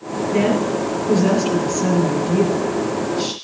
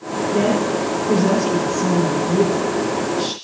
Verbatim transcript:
Death possessed with the son of David.